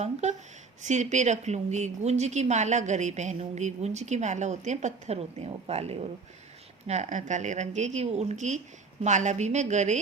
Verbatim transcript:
अंक सिर पे रख लूँगी, गुंज की माला गले पहनूंगी। गुंज की माला होते हैं, पत्थर होते हैं वो काले और काले रंग के, कि उनकी माला भी मैं गले